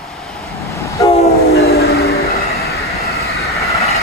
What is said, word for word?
(no speech)